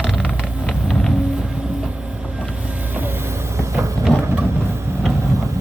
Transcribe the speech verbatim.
(no speech)